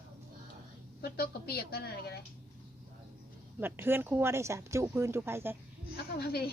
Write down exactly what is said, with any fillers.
ฝนตกกับเปียกกันอะไรกันเลยบัดเฮือนครัวได้จ้ะจุพื้นจุไฟใช่เอาเข้ามาพี่